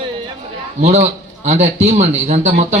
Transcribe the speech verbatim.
మూడవ అంటే టీం అండి, ఇదంతా మొత్తం